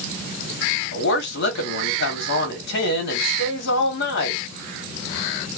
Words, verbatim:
A worse looking one comes on at ten and stays all night.